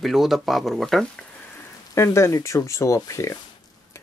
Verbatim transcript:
below the power button, and then it should show up here.